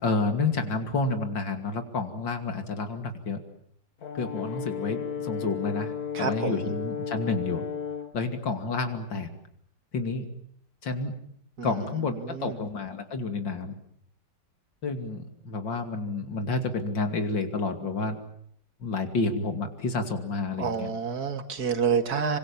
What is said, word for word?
เอ่อ เนื่องจากน้ำท่วมเนี่ยมันนานเนาะ แล้วกล่องข้างล่างมันอาจจะรับน้ำหนักเยอะ อืคือผมเอาหนังสือไว้ม สูง ๆ เลยนะ แตค่รวับายังอยู่ ชั้น ผม ชั้น หนึ่ง อยู่ แล้วทีนี้กล่องข้างล่างมันแตก ทีนี้ชั้น อืกล่องข้างบนมันก็ตกลงม มา แล้วก็อยู่ในน้ำ ซึ่งแบบว่ามัน มันแทบจะเป็นงานอดิเรกตลอดแบบว่าหลายปีของผมอะที่สะสมมา อะไรออ๋อ ย่างเงี้ย โอเคเลย ถ้า